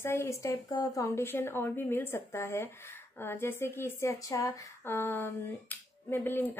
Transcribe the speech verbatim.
ऐसा ही इस टाइप का फाउंडेशन और भी मिल सकता है, जैसे कि इससे अच्छा मेबेलिन